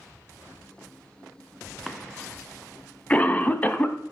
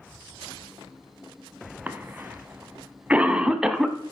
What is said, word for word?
(no speech)